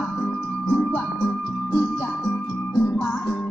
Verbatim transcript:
dua, tiga, empat.